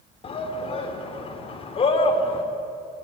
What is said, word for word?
(no speech)